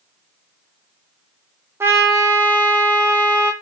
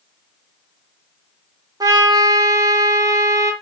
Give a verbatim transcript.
(no speech)